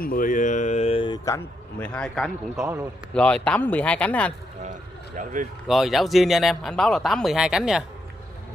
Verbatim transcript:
mười cánh, mười hai cánh cũng có luôn. Rồi tám mười hai cánh hả anh? À, dạo riêng. Rồi dạo riêng nha anh em, anh báo là tám mười hai cánh nha.